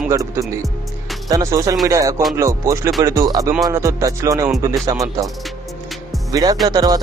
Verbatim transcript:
గడుపుతుంది. తన social media అకౌంట్లో పోస్టులు పెడుతూ అభిమానులతో టచ్లోనే ఉంటుంది సమంత. విడాకుల తర్వాత